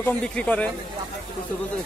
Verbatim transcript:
কম বিক্রি করে।